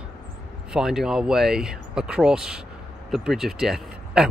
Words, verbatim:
finding our way across the Bridge of Death.